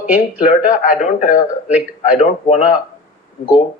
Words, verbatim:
in Flirta, I don't uh, like I don't wanna go